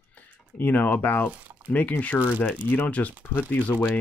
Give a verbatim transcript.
you know, about making sure that you don't just put these away